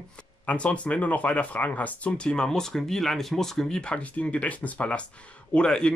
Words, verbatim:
Ansonsten, wenn du noch weiter Fragen hast zum Thema Muskeln, wie lerne ich Muskeln, wie packe ich den Gedächtnispalast oder irgendwie